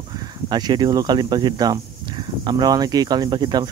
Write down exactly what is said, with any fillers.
আর সেটি হলো কালিম পাখির দাম। আমরা অনেকেই কালিম পাখির দাম